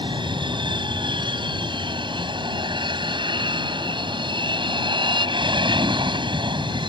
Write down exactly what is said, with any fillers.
(no speech)